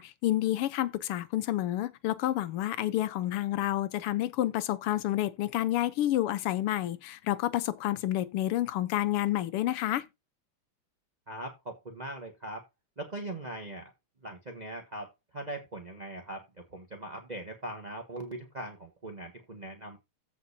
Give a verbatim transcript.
ยินดีให้คำปรึกษาคุณเสมอแล้วก็หวังว่าไอเดียของทางเราจะทำให้คุณประสบความสำเร็จในการย้ายที่อยู่อาศัยใหม่แล้วก็ประสบความสำเร็จในเรื่องของการงานใหม่ด้วยนะคะครับขอบคุณมากเลยครับแล้วก็ยังไงอะหลังจากเนี้ยครับถ้าได้ผลยังไงอะครับเดี๋ยวผมจะมาอัปเดตให้ฟังนะว่าวิธีการของคุณน่ะที่คุณแนะนำ